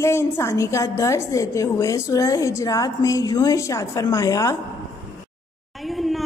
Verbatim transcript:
इंसानी का दर्स देते हुए सूरह हिजरात में यूं इरशाद फरमाया,